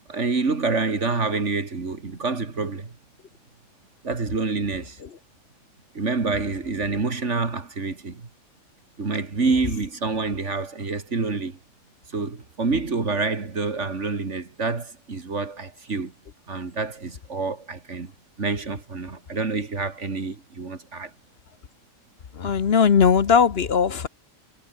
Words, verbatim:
And you look around, you don't have anywhere to go. It becomes a problem. That is loneliness. Remember, it's, it's an emotional activity. You might be with someone in the house and you're still lonely. So for me to override the um, loneliness, that is what I feel, and that is all I can mention for now. I don't know if you have any you want to add. Oh no, no, that will be all.